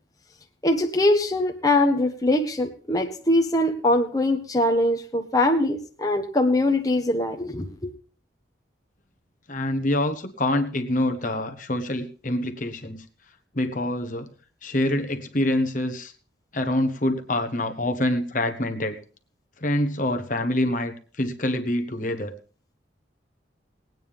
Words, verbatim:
Education and reflection makes this an ongoing challenge for families and communities alike. And we also can't ignore the social implications because uh, shared experiences around food are now often fragmented. Friends or family might physically be together,